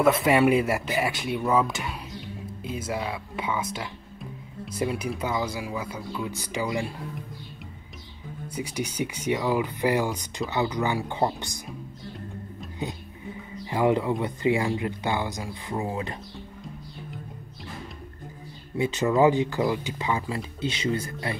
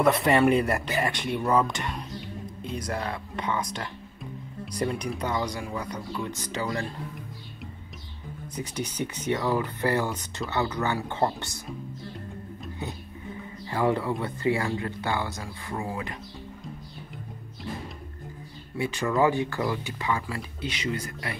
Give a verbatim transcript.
The family that they actually robbed is a pastor. seventeen thousand worth of goods stolen. sixty-six year old fails to outrun cops. Held over three hundred thousand fraud. Meteorological department issues a